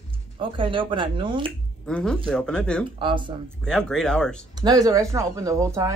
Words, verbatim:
Okay, they open at noon? Mm-hmm. They open at noon. Awesome. They have great hours. Now, is the restaurant open the whole time?